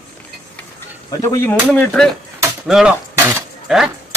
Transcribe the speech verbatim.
ഈ മൂന്ന് മീറ്റർ നീളം ഏ